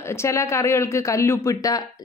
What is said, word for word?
ചില കറികൾക്ക് കല്ലുപ്പിട്ട